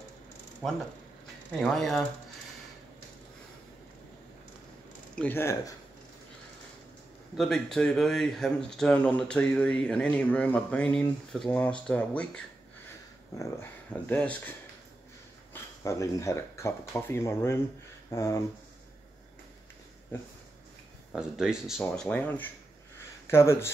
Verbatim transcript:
Wonder. Anyway, uh, we have the big T V. Haven't turned on the T V in any room I've been in for the last uh, week. I have a, a desk. I haven't even had a cup of coffee in my room. Um, There's a decent sized lounge. Cupboards.